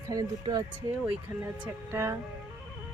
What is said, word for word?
এখানে দুটো আছে, ওইখানে আছে একটা।